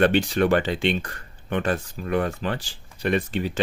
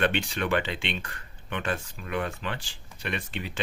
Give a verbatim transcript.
a bit slow, but I think not as slow as much. So let's give it time.